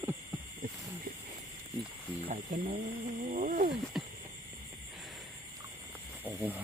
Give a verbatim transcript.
ขายกันนะโอ้